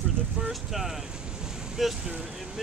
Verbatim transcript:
For the first time, Mister and